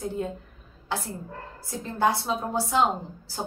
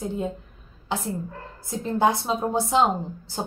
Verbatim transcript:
seria, assim, se pintasse uma promoção, só